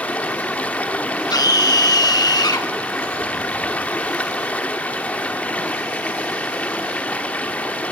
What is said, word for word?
(no speech)